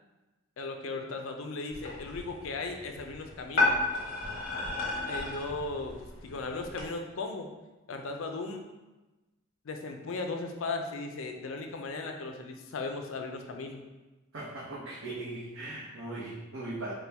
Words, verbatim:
a lo que ahorita Vadum le dice, el único que hay es abrirnos camino. Ellos, digo, abrirnos camino, ¿cómo? Ahorita Vadum desempuña dos espadas y dice, de la única manera en la que los eldises sabemos abrirnos camino. Ok, muy, muy padre.